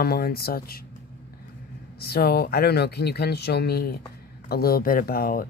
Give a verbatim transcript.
and such. So, I don't know, can you kind of show me a little bit about